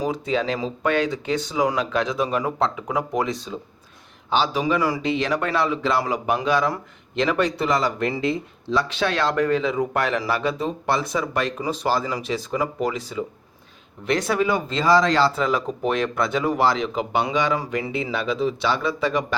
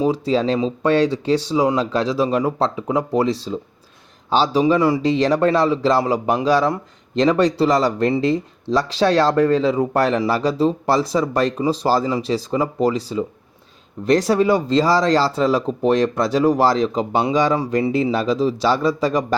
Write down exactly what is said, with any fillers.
మూర్తి అనే ముప్పై ఐదు కేసులో ఉన్న గజ దొంగను పట్టుకున్న పోలీసులు. ఆ దొంగ నుండి ఎనభై నాలుగు గ్రాముల బంగారం, ఎనభై తులాల వెండి, లక్ష యాభై వేల రూపాయల నగదు, పల్సర్ బైక్ను స్వాధీనం చేసుకున్న పోలీసులు. వేసవిలో విహారయాత్రలకు పోయే ప్రజలు వారి యొక్క బంగారం, వెండి, నగదు జాగ్రత్తగా